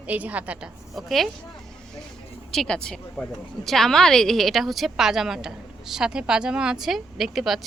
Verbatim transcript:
এই যে হাতাটা, ওকে ঠিক আছে। জামা আর এটা হচ্ছে পাজামাটা, সাথে পাজামা আছে দেখতে পাচ্ছি।